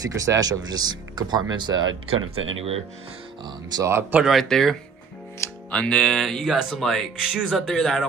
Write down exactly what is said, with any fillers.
secret stash of just compartments that I couldn't fit anywhere. Um, so I put it right there. And then you got some like shoes up there that I don't